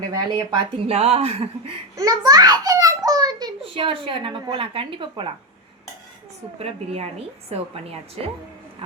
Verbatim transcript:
வேலையை பாத்தீங்களா? Sure sure நம்ம போகலாம், கண்டிப்பாக போகலாம். சூப்பராக பிரியாணி சர்வ் பண்ணியாச்சு.